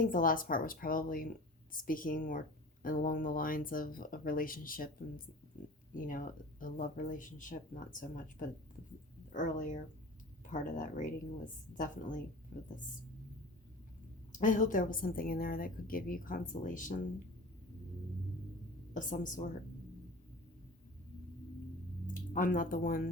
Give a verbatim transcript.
think the last part was probably speaking more along the lines of a relationship and, you know, a love relationship, not so much, but the earlier part of that reading was definitely for this. I hope there was something in there that could give you consolation of some sort. I'm not the one